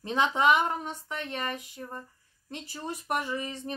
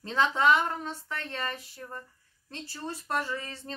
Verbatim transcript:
Минотавра настоящего, мечусь по жизни